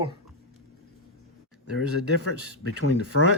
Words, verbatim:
There is a difference between the front